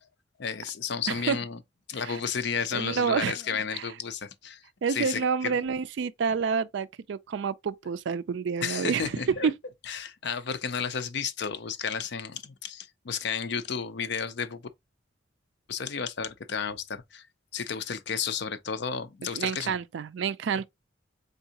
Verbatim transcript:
Eh, son, son bien, las pupuserías son los No, lugares que venden pupusas. Sí, ese sé nombre que... no incita, la verdad, que yo coma pupusas algún día en la vida. Ah, porque no las has visto, búscalas en, busca en YouTube videos de pupusas y vas a ver que te van a gustar. Si te gusta el queso, sobre todo, ¿te gusta Me el queso? encanta, me encanta